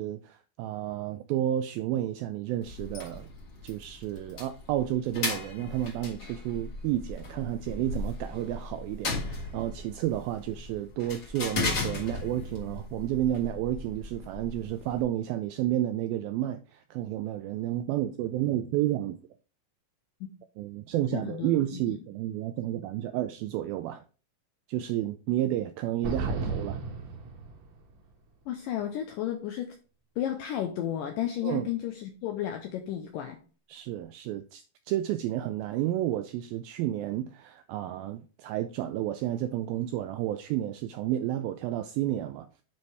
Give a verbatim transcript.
呃多询问一下你认识的就是澳澳洲这边的人，让他们帮你出出意见，看看简历怎么改会比较好一点。然后其次的话就是多做那个 networking 哦，我们这边叫 networking， 就是反正就是发动一下你身边的那个人脉，看看有没有人能帮你做一个内推这样子。嗯，剩下的运气可能你要占一个百分之二十左右吧，就是你也得可能也得海投了。哇塞，我这投的不是不要太多，但是压嗯。根就是过不了这个第一关。是是，这这几年很难，因为我其实去年啊、才转了我现在这份工作，然后我去年是从 mid level 跳到 senior 嘛，